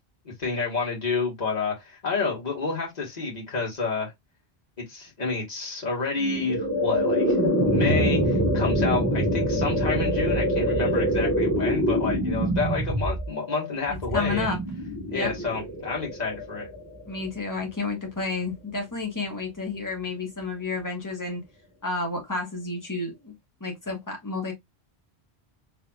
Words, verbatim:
thing I want to do, but uh, I don't know. We'll, we'll have to see because uh, it's. I mean, it's already what like May comes out. I think sometime in June. I can't remember exactly when, but like you know, it's about like a month, month and a half It's away. coming And up. yeah, Yep. so I'm excited for it. Me too. I can't wait to play. Definitely can't wait to hear maybe some of your adventures and uh what classes you choose, like subclass multi